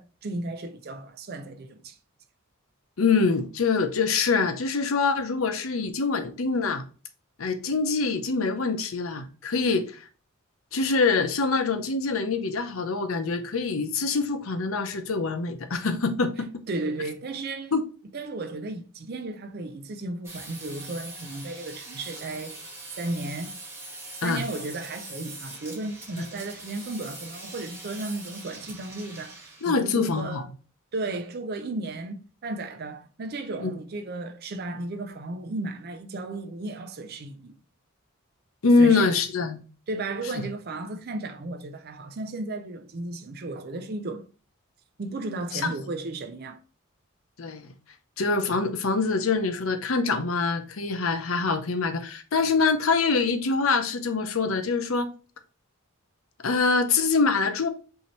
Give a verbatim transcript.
就应该是比较划算，在这种情况下。嗯，就就是就是说，如果是已经稳定了，哎，经济已经没问题了，可以，就是像那种经济能力比较好的，我感觉可以一次性付款的，那是最完美的。对对对，但是但是我觉得，即便是他可以一次性付款，你比如说你可能在这个城市待三年，三年啊，我觉得还可以啊。比如说你可能待的时间更短，可能或者是说像那种短期登陆的，你那租房好。个对住个一年半载的，那这种嗯你这个是吧？你这个房屋一买卖一交易，你也要损失一笔。损嗯，那失，是的，对吧？如果你这是的，个房子看涨，我觉得还好像现在这种经济形势，我觉得是一种你不知道前途会是什么样。对，就是房房子，就是你说的看涨嘛，可以还还好，可以买个。但是呢，他又有一句话是这么说的，就是说，呃，自己买了住。